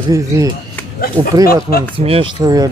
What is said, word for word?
Вези у приватном смештaju